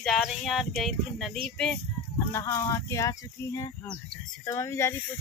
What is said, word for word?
जा रही हैं, आज गई थी नदी पे, नहा वहा के आ चुकी हैं। तो मम्मी जा रही